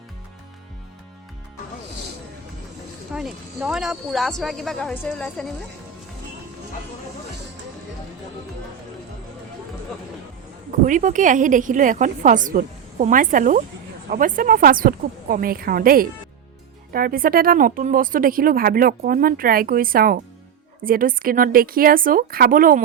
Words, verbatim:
হয় নি? নহয় নহয়, পুৰা চুৰা কিবা গাহৰি চাহৰি ওলাইছে নি বোলে? ঘূৰি পকি আহি দেখিলোঁ এখন ফাষ্টফুড। সোমাই চালোঁ। অৱশ্যে মই ফাষ্টফুড খুব কমেই খাওঁ দেই। তাৰপিছতে এটা নতুন বস্তু দেখিলোঁ, ভাবিলোঁ অকণমান ট্ৰাই কৰি চাওঁ। যিহেতু স্ক্ৰীণত দেখি আছোঁ, খাবলৈও